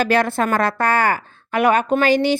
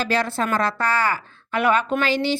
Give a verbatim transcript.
biar sama rata. Kalau aku mah ini